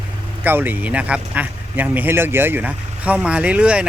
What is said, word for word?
เกาหลีนะครับอ่ะยังมีให้เลือกเยอะอยู่นะเข้ามาเรื่อยๆนะ